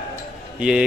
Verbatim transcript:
ये